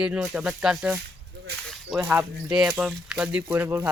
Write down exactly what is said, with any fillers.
નો ચમત્કાર છે. કોઈ હાફ દે પણ કદી કોઈને પણ